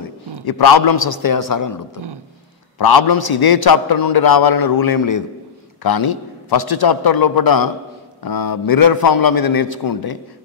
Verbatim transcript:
ఈ ప్రాబ్లమ్స్ వస్తాయా సార్ అని అడుగుతాం. ప్రాబ్లమ్స్ ఇదే చాప్టర్ నుండి రావాలని రూల్ ఏం లేదు, కానీ ఫస్ట్ చాప్టర్ లోపల మిర్రర్ ఫార్ములా మీద నేర్చుకుంటే